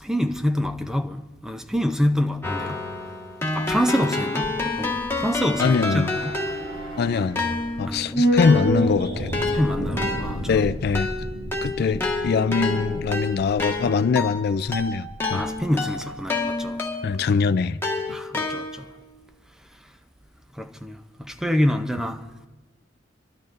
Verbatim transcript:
스페인이 우승했던 것 같기도 하고요. 아, 스페인이 우승했던 것 같은데요. 아, 프랑스가 우승했나? 프랑스가 우승했지 않나요? 아니요, 아니요. 아, 스- 스페인 맞는 것 같아요. 스페인 맞나요? 아, 저, 네, 네. 그때 야민, 라민 나와가지고, 아, 맞네, 맞네, 우승했네요. 아, 스페인이 우승했었구나. 맞죠? 네, 작년에. 아, 맞죠, 맞죠. 그렇군요. 아, 축구 얘기는 언제나